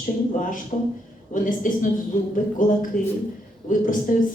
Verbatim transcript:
важко, вони стиснуть зуби, кулаки, випростають